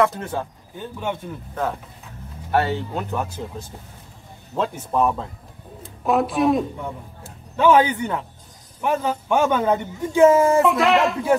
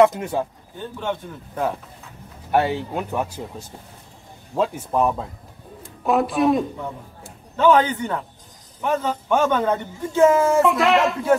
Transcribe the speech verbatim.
Good afternoon, sir. Yes, good afternoon. Sir, I want to ask you a question. What is power bank? Continue. Power, power bank. Yeah. Now, easy now. Power bank are the biggest, okay. the biggest